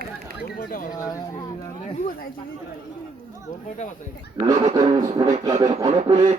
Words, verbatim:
নবতরুণ sporting ক্লাবের অনুকূলে